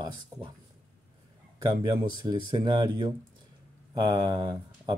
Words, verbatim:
Pascua. Cambiamos el escenario a, a